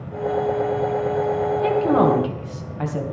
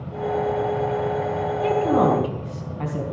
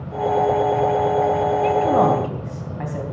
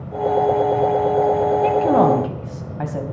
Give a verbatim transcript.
"Thank your aunt, Joyce," I said.